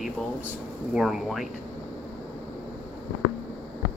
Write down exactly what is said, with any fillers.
bulbs, warm white.